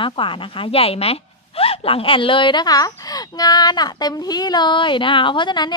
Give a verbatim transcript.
มากกว่านะคะใหญ่ไหมหลังแอนเลยนะคะงานอะเต็มที่เลยนะคะเพราะฉะนั้น